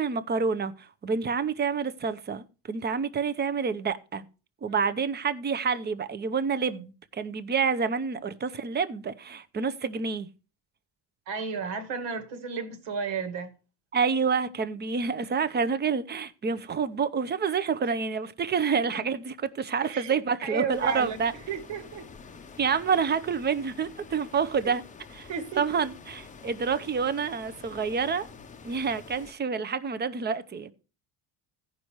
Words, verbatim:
المكرونة، وبنت عمي تعمل الصلصة، وبنت عمي تاني تعمل الدقة، وبعدين حد يحلي بقى يجيبوا لنا لب. كان بيبيع زمان قرطاس اللب بنص جنيه. ايوه، عارفه انا قرطاس اللب الصغير ده. ايوه كان بي صراحة كان راجل بينفخه في بقه، مش عارفه ازاي احنا كنا يعني بفتكر الحاجات دي، كنت مش عارفه ازاي باكله ايوه بالقرف فعلا. ده. يا عم انا هاكل منه تنفخه ده. بس طبعا ادراكي وانا صغيره ما كانش بالحجم ده دلوقتي يعني.